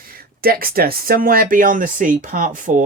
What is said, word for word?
Dexter, Somewhere Beyond the Sea, Part four.